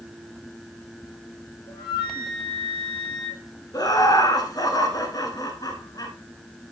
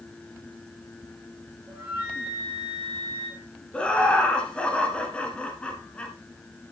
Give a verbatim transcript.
(no speech)